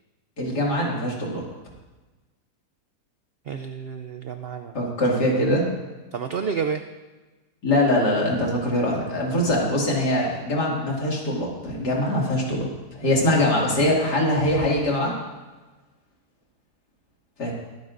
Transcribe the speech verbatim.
الجامعة ما فيهاش طلاب. الجامعة ما فكر فيهاش. فيها كده. طب ما تقول لي إجابات. لا لا لا لا، انت هتفكر فيها لوحدك. المفروض سهل. بص، يعني هي جامعة ما فيهاش طلاب، جامعة ما فيهاش طلاب. هي اسمها جامعة بس هي حالها هي هي جامعة. فاهم؟